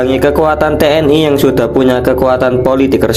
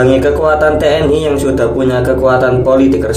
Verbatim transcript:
kekuatan T N I yang sudah punya kekuatan politik